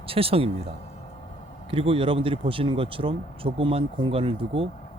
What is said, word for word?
채성입니다. 그리고 여러분들이 보시는 것처럼 조그만 공간을 두고